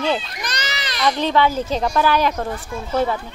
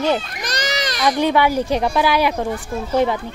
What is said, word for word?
ये अगली बार लिखेगा, पर आया करो स्कूल, कोई बात नहीं।